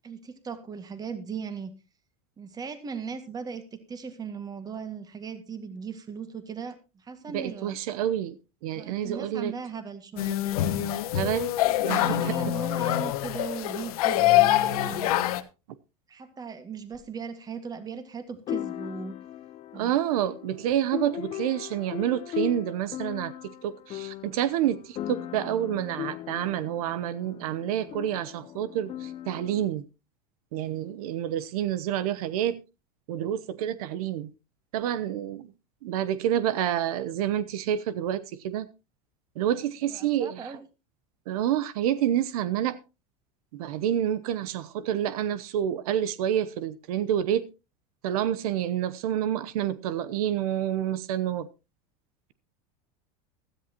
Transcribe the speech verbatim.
التيك توك والحاجات دي يعني من ساعة ما الناس بدأت تكتشف ان موضوع الحاجات دي بتجيب فلوس وكده، حاسة ان بقت ال- وحشة قوي، يعني انا بقت عايزة الناس اقول لك. عندها هبل شوية. هبل. اه اللي هو يعرض كده وبيكذب يعني. حتى مش بس بيعرض حياته، لا بيعرض حياته بكذب و... و... اه بتلاقي هبط، وبتلاقي عشان يعملوا ترند مثلا على التيك توك. انت عارفه ان التيك توك ده اول ما نع- اتعمل، هو عمل عاملاه كوريا عشان خاطر تعليمي، يعني المدرسين نزلوا عليه حاجات ودروس وكده تعليمي. طبعا بعد كده بقى زي ما انت شايفه دلوقتي كده، دلوقتي بقى تحسي صعب قوي. اه حياة الناس على الملأ. بعدين ممكن عشان خاطر لقى نفسه قل شوية في الترند والريت، طلعوا مثلا يعني نفسهم ان هم احنا متطلقين ومثلا